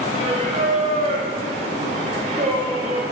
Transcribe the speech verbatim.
(no speech)